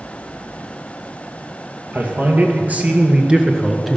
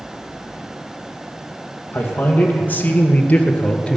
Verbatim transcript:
I find it exceedingly difficult to